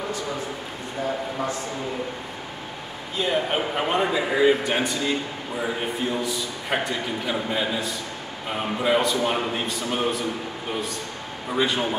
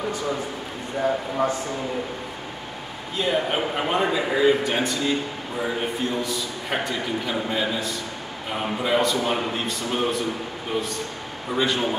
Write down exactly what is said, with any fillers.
So is, is that, am I seeing it? Yeah, I, I wanted an area of density where it feels hectic and kind of madness, um, but I also wanted to leave some of those those original lines.